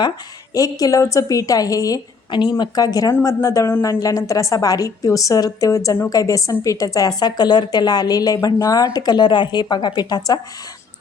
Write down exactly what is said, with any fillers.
एक किलोचं पीठ आहे आणि मका गिरणमधनं दळून आणल्यानंतर असा बारीक पिवसर ते जणू काय बेसन पीठच आहे, असा कलर त्याला आलेला आहे, भन्नाट कलर आहे बघा पिठाचा.